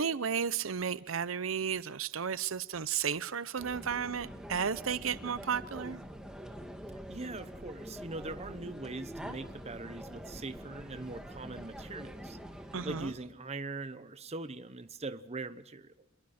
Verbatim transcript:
Any ways to make batteries or storage systems safer for the environment as they get more popular? Yeah, of course. You know, there are new ways to make the batteries with safer and more common materials, like Mm-hmm. using iron or sodium instead of rare material.